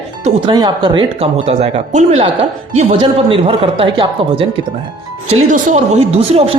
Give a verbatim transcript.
तो उतना ही आपका रेट कम होता जाएगा। कुल मिलाकर ये वजन पर निर्भर करता है कि आपका वजन कितना है। चलिए दोस्तों, और वही दूसरे ऑप्शन